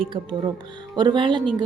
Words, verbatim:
கேட்க போகிறோம். ஒருவேளை நீங்கள்